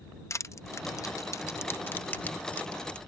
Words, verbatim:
(no speech)